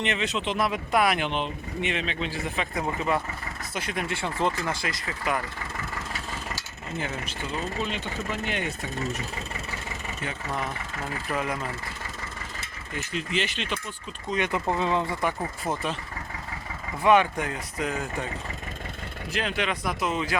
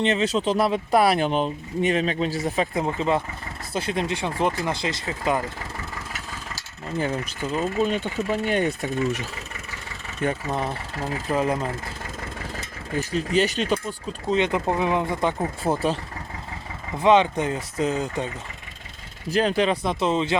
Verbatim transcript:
Nie wyszło to nawet tanio, no nie wiem jak będzie z efektem, bo chyba sto siedemdziesiąt złotych na sześć hektarów. No nie wiem, czy to, to ogólnie to chyba nie jest tak dużo jak na, na mikroelementy. Jeśli, jeśli to poskutkuje, to powiem wam, za taką kwotę warte jest y, tego. Wziąłem teraz na to